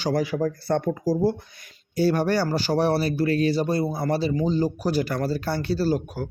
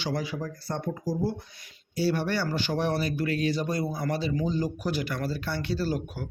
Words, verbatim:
সবাই সবাইকে সাপোর্ট করব। এইভাবে আমরা সবাই অনেক দূর এগিয়ে যাব এবং আমাদের মূল লক্ষ্য যেটা, আমাদের কাঙ্ক্ষিত লক্ষ্য